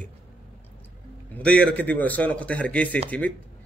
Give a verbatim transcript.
muddo yar kadib way soo noqotay Hargeysa timid